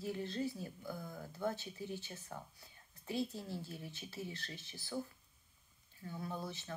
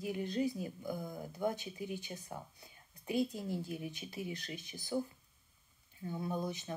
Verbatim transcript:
недели жизни два-четыре часа. С третьей недели четыре-шесть часов молочного